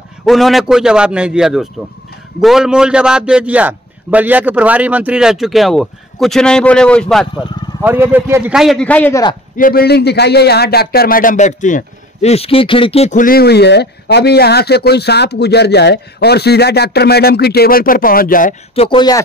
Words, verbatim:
उन्होंने कोई जवाब नहीं दिया दोस्तों, गोलमोल जवाब दे दिया। बलिया के प्रभारी मंत्री रह चुके हैं, वो कुछ नहीं बोले वो इस बात पर। और ये देखिए, दिखाइए दिखाइए जरा, ये बिल्डिंग दिखाइए, यहाँ डॉक्टर मैडम बैठती हैं, इसकी खिड़की खुली हुई है। अभी यहाँ से कोई सांप गुजर जाए और सीधा डॉक्टर मैडम की टेबल पर पहुंच जाए तो कोई